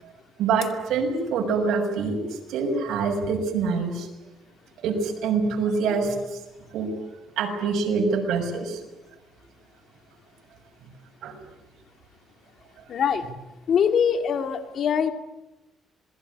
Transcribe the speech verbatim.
But film photography still has its niche, its enthusiasts who appreciate the process. Right. Maybe uh, A I